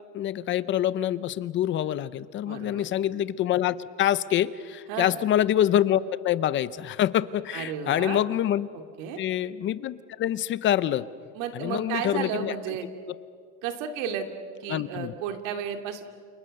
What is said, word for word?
नाही का काही प्रलोभनांपासून दूर व्हावं लागेल. तर मग त्यांनी बरोबर. सांगितलं, की तुम्हाला आज टास्क आहे, की आज हां. तुम्हाला दिवसभर मोबाईल नाही बघायचा. अरे आणि वाह! मग मी ओके. म्हणजे मी पण चॅलेंज स्वीकारलं मग आणि मग मग मी काय ठरवलं, की झालं नाही आता म्हणजे कसं केलंत, की अ, कोणत्या वेळेपासून